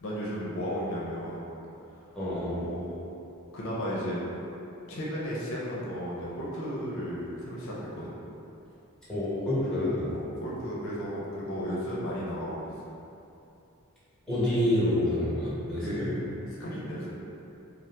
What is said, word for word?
넌 요즘 뭐 하고 있냐며. 어, 어, 그나마 이제 최근에 시작한 거 내가 골프를 새로 시작했거든. 어, 골프. 어, 골프 그래서 그거 연습 많이 나가고 있어. 어디로 가는 거야? 연습을? 그 스크린 연습.